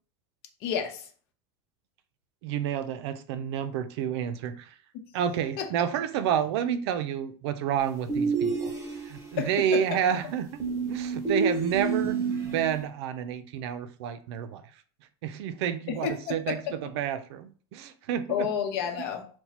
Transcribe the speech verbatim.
Yes. You nailed it. That's the number two answer. Okay, now first of all, let me tell you what's wrong with these people. They have they have never been on an eighteen hour flight in their life. If you think you want to sit next to the bathroom. Oh, yeah, no.